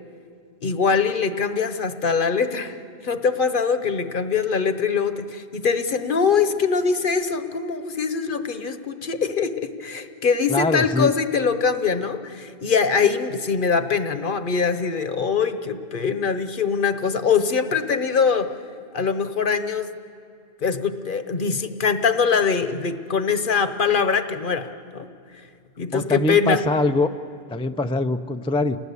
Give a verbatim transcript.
igual y le cambias hasta la letra. ¿No te ha pasado que le cambias la letra y luego te, y te dicen, no, es que no dice eso? ¿Cómo? Si eso es lo que yo escuché, que dice Claro, tal sí. cosa y te lo cambia, ¿no? Y a- ahí sí me da pena, ¿no? A mí así de, ¡ay, qué pena! Dije una cosa. O siempre he tenido, a lo mejor años, escu- eh, dici- cantando la de, de- con esa palabra que no era, ¿no? Y O entonces qué también pasa pena. algo, también pasa algo contrario.